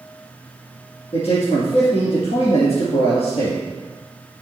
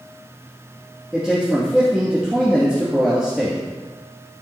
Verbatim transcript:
It takes from fifteen to twenty minutes to broil a steak.